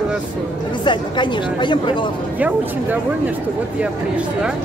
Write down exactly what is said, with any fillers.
Обязательно, конечно. Пойдем проголосуем. Я очень довольна, что вот я пришла.